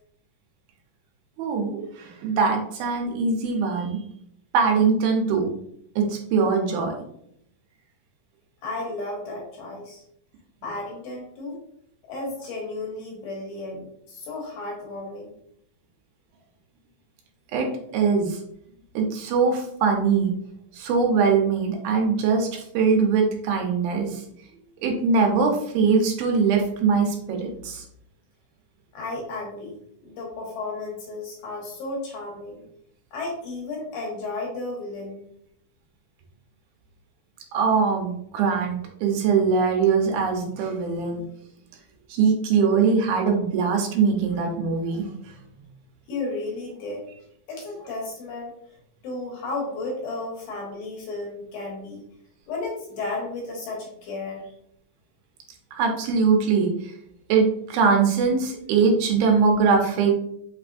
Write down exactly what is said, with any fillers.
Oh, that's an easy one. Paddington two. It's pure joy. I love that choice. Paddington two is genuinely brilliant, so heartwarming. It is. It's so funny, so well made, and just filled with kindness. It never fails to lift my spirits. I agree. The performances are so charming. I even enjoy the villain. Oh, Grant is hilarious as the villain. He clearly had a blast making that movie. He really did. It's a testament to how good a family film can be when it's done with a, such a care. Absolutely. It transcends age demographic